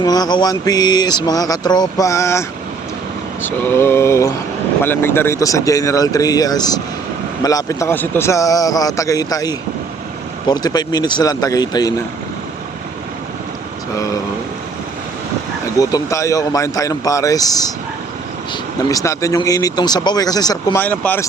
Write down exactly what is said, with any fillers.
Mga ka One Piece, mga katropa. So malamig na rito sa General Trias. Malapit na kasi ito sa Tagaytay. forty-five minutes na lang Tagaytay na. So nagutom tayo, kumain tayo ng pares. Namiss natin yung init ng sabaw eh, kasi sarap kumain ng pares